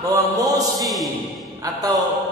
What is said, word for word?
bahwa mosi atau